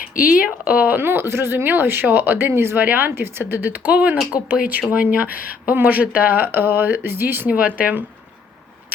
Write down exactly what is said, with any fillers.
І, ну, зрозуміло, що один із варіантів – це додаткове накопичування. Ви можете здійснювати